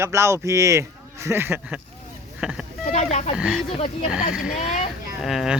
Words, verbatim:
กับเหล้าพีจะได้ยาขัดจีสุกจียังไม่ได้กินแน่